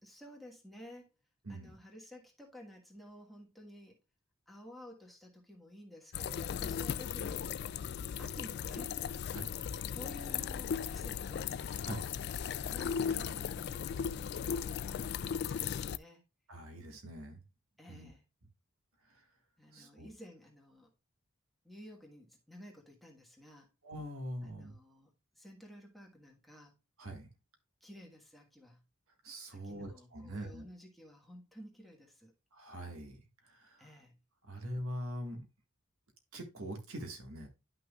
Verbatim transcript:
そうですね。あの、うん。春先とか夏のほんとに青々とした時もいいんですけど、その時に秋のね、あはい。の、紅葉の季節が来るはい。と、なんかね、あの、いいですよね。ああ、いいですね。えうん。え。あの、そう。以前、あの、ニューヨークにず長いこといたんですが、あああ。の、セントラルパークなんかはい。綺麗です、秋は。秋そうですのよね。紅葉の時期はほんとに綺麗です。はい。ええ。あれは、結構おっきいですよね。